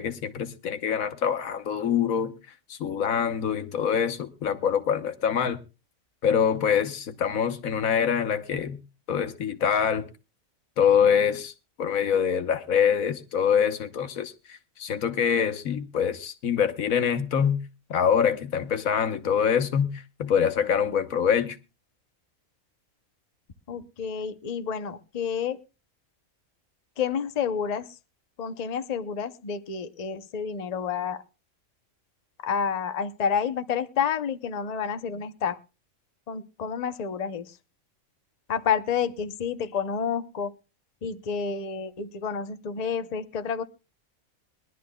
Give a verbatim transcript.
que siempre se tiene que ganar trabajando duro, sudando y todo eso, la cual, lo cual no está mal. Pero pues estamos en una era en la que todo es digital, todo es por medio de las redes y todo eso. Entonces, siento que si puedes invertir en esto ahora que está empezando y todo eso, te podría sacar un buen provecho. Ok, y bueno, ¿qué, qué me aseguras? ¿Con qué me aseguras de que ese dinero va a, a estar ahí, va a estar estable y que no me van a hacer una estafa? ¿Con- ¿Cómo me aseguras eso? Aparte de que sí, te conozco y que, y que conoces tus jefes, ¿qué otra cosa?